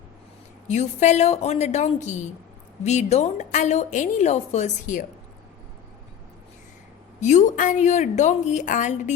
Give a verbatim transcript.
You fellow on the donkey, we don't allow any loafers here. You and your donkey already